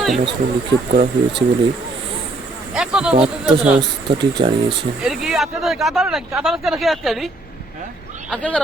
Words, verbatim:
ক্ষেপণাস্ত্র নিক্ষেপ করা হয়েছে বলে বার্তা সংস্থাটি জানিয়েছে।